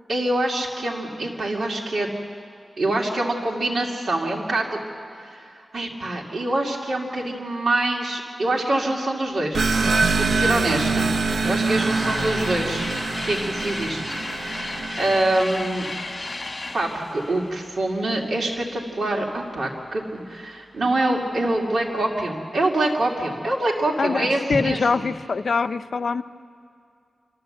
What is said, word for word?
É, eu acho que é, epá, eu acho que é, eu acho que é uma combinação, é um bocado, ai, epá, eu acho que é um bocadinho mais, eu acho que é a junção dos dois, vou ser honesta, eu acho que é a junção dos dois que é que isso existe. Um, pá, porque o perfume é espetacular, ah, pá, que, não é o, é o Black Opium, é o Black Opium, é o Black Opium, ah, é esse ser, já ouvi, já ouvi falar